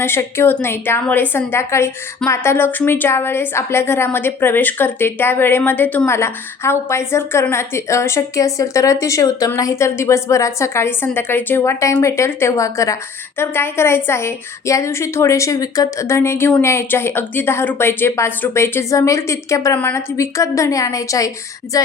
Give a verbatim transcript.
शक्य होत नाही। त्यामुळे संध्याकाळी माता लक्ष्मी ज्या वेळेस आपल्या घरामध्ये प्रवेश करते त्या वेळेमध्ये तुम्हाला हा उपाय जर करणं शक्य असेल तर अतिशय उत्तम, नाही तर दिवसभरात सकाळी संध्याकाळी जेव्हा टाईम भेटेल तेव्हा करा। तर काय करायचं आहे, या दिवशी थोडेसे विकत धणे घेऊन यायचे आहे। अगदी दहा रुपयाचे, पाच रुपयाचे जमेल तितक्या प्रमाणात विकत धणे आणायचे आहे।